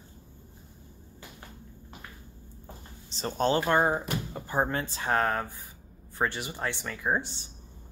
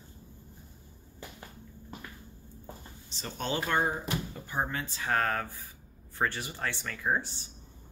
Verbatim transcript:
So all of our apartments have fridges with ice makers.